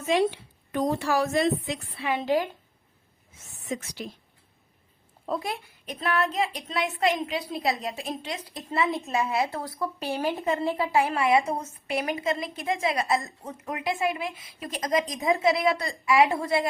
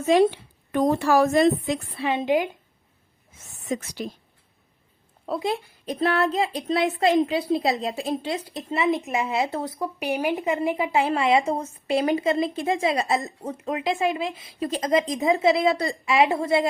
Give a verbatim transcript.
Two thousand six hundred sixty. Okay, इतना आ गया, इतना इसका इंटरेस्ट निकल गया। तो इंटरेस्ट इतना निकला है तो उसको पेमेंट करने का टाइम आया तो उस पेमेंट करने किधर जाएगा, उल्टे साइड में, क्योंकि अगर इधर करेगा तो ऐड हो जाएगा